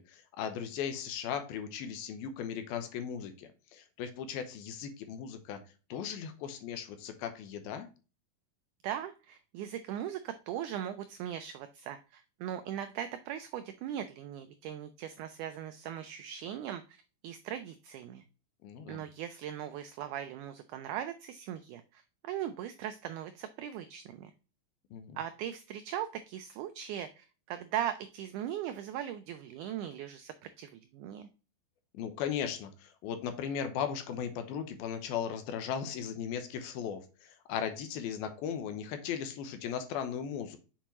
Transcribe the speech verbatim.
А друзья из США приучили семью к американской музыке. То есть, получается, язык и музыка тоже легко смешиваются, как и еда? Да, язык и музыка тоже могут смешиваться, но иногда это происходит медленнее, ведь они тесно связаны с самоощущением и с традициями. Ну да. Но если новые слова или музыка нравятся семье, они быстро становятся привычными. Мгм. А ты встречал такие случаи, когда эти изменения вызывали удивление или же сопротивление? Ну, конечно. Вот, например, бабушка моей подруги поначалу раздражалась из-за немецких слов, а родители и знакомого не хотели слушать иностранную музыку.